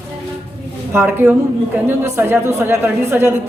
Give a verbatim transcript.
ਫਾੜ ਕੇ ਉਹਨੂੰ ਕਹਿੰਦੇ ਹੁੰਦੇ ਸਜ਼ਾ ਤੋਂ ਸਜ਼ਾ ਕਰਨੀ, ਸਜ਼ਾ ਦਿੱਤੀ